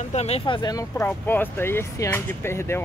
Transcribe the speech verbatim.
Também fazendo um propósito aí esse ano de perder